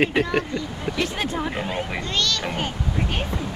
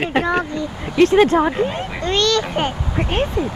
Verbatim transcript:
doggy. You see the doggy? Where is it? Where is it?